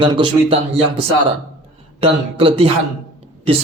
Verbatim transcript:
dengan kesulitan yang besar dan keletihan